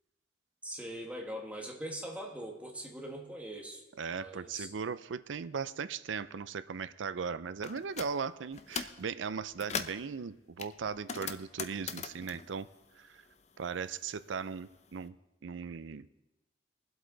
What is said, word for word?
Sei, legal demais. Eu conheço Salvador, Porto Seguro eu não conheço, É, Porto mas Seguro eu fui tem bastante tempo, não sei como é que tá agora, mas é bem legal lá, tem bem, é uma cidade bem voltada em torno do turismo, assim, né? Então parece que você tá num, num, num,